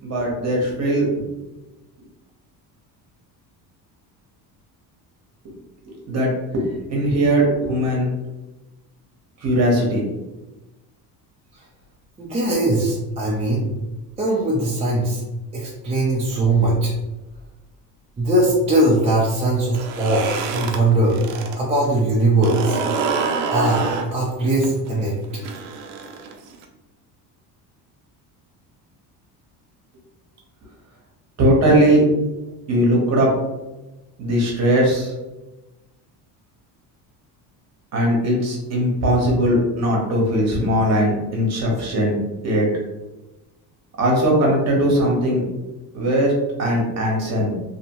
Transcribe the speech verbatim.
but their shrill that inhered human curiosity. There is, I mean, even with the science explaining so much, there's still that sense of awe and wonder about the universe and our place in it. Totally, you looked up the stairs, and it's impossible not to feel small and insufficient yet also connected to something vast and ancient.